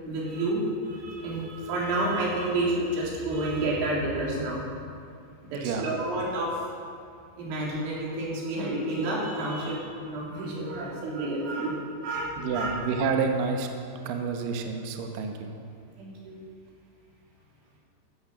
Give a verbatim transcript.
with you. And for now, I think we should just go and get our dinners now. There's a Yeah. lot of imaginary things we are eating up. Now should now we should have some real food. Yeah, we had a nice conversation, so thank you. Thank you.